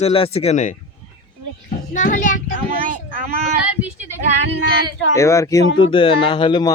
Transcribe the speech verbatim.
চলে আসছে কেন? এবার কিন্তু না হলে